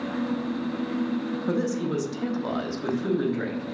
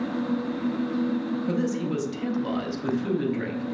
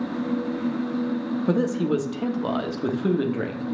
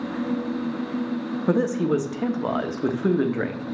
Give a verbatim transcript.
For this, he was tantalized with food and drink.